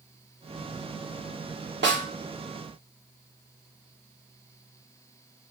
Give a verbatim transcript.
(no speech)